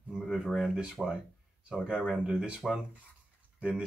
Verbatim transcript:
and move around this way. So I go around and do this one, then this